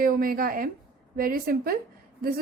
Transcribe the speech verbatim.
omega m. Very simple.